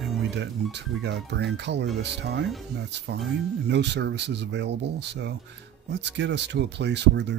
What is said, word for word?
And we didn't. We got brand color this time, and that's fine. And no services available, so let's get us to a place where there's